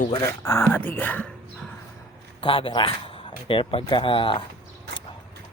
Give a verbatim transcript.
Bukan ang ating camera. Kaya pagka